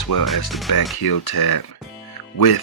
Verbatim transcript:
as well as the back heel tab with